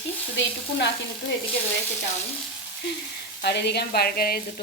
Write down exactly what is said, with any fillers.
শুধু এইটুকু না, কিন্তু এদিকে রয়েছে চাউমিন, আর এদিকে আমি বার্গারের দুটো